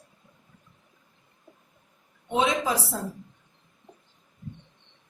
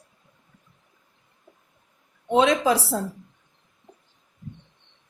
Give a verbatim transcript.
or a person.